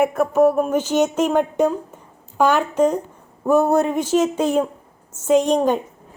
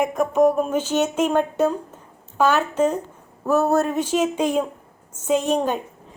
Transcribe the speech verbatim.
நடக்கப் போகும் விஷயத்தை மட்டும் பார்த்து ஒவ்வொரு விஷயத்தையும் செய்யுங்கள்.